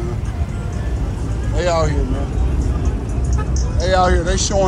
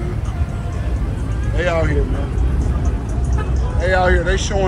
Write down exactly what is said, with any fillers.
They out here, man. They out here. They showing